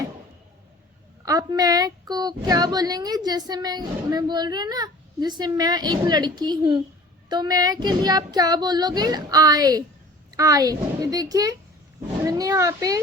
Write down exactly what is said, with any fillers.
आप मैं को क्या बोलेंगे? जैसे मैं मैं बोल रही हूँ ना, जैसे मैं एक लड़की हूँ तो मैं के लिए आप क्या बोलोगे? आए। आए, ये देखिए मैंने यहाँ पे